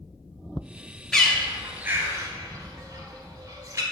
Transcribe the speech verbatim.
(no speech)